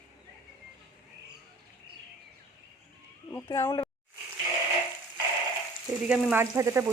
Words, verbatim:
মুখ থেকে আঙুলে। এদিকে আমি মাছ ভাজাটা